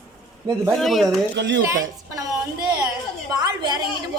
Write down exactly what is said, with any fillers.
நேத்து பைக்ல போறாரு சொல்லி விட்டேன். இப்போ நம்ம வந்து பால் வேற எங்கிட்ட